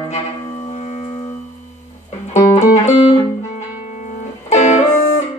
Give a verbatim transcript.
(no speech)